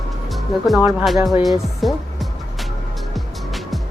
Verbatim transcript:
দেখুন আমার ভাজা হয়ে এসছে।